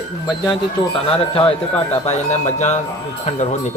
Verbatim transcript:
ਮੱਝਾਂ 'ਚ ਝੋਟਾ ਨਾ ਰੱਖਿਆ ਹੋਏ ਤੇ ਘਾਟਾ ਪੈ ਜਾਂਦਾ, ਮੱਝਾਂ ਖੰਡਰ ਹੋ ਨਿਕਲ